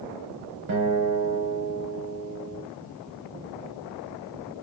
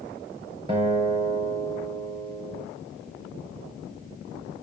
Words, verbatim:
(no speech)